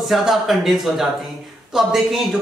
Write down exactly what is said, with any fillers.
ज्यादा कंडेंस हो जाते हैं। तो आप देखें जो